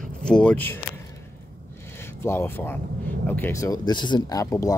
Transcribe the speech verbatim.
Forge Flower Farm. Okay, so this is an apple blossom.